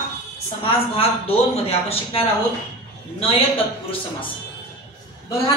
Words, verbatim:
समास भाग दोन मध्ये आपण शिकणार आहोत नय तत्पुरुष समास। बघा